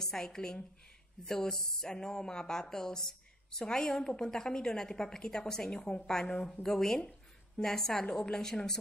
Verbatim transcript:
recycling those ano mga bottles. So ngayon, pupunta kami doon at ipapakita ko sa inyo kung paano gawin. Nasa loob lang siya ng